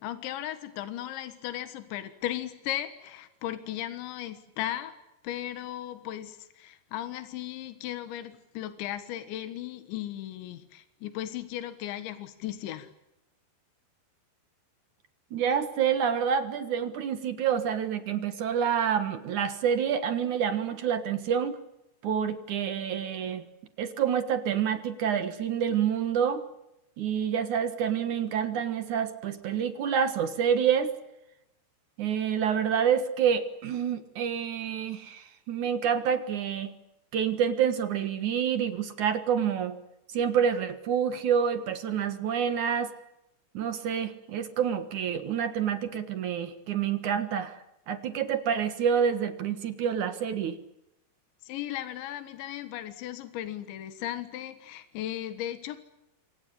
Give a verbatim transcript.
Aunque ahora se tornó la historia súper triste porque ya no está, pero pues aún así quiero ver lo que hace Eli y, y pues sí quiero que haya justicia. Ya sé, la verdad, desde un principio, o sea, desde que empezó la, la serie, a mí me llamó mucho la atención porque es como esta temática del fin del mundo y ya sabes que a mí me encantan esas pues películas o series. Eh, la verdad es que eh, me encanta que, que intenten sobrevivir y buscar como siempre refugio y personas buenas. No sé, es como que una temática que me, que me encanta. ¿A ti qué te pareció desde el principio la serie? Sí, la verdad a mí también me pareció súper interesante. Eh, de hecho,